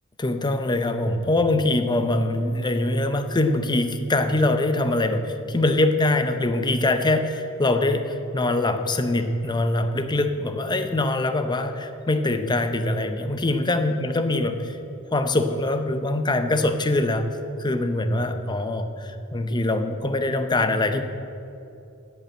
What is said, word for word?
ถูกต้องเลยครับผม เพราะว่าบางทีพอมันอายุเยอะมากขึ้น บางทีการที่เราได้ทำอะไรแบบที่มันเรียบง่ายเนาะ หรือบางทีการแค่เราได้นอนหลับสนิท นอนหลับลึก ๆ แบบว่า เฮ้ย นอนแล้วแบบว่าไม่ตื่นกลางดึก อะไรอย่างเงี้ย บางทีมันก็ มันก็มีแบบความสุข แล้วคือร่างกายมันก็สดชื่นแล้ว คือมันเหมือนว่า อ๋อ บางทีเราก็ไม่ได้ต้องการอะไรที่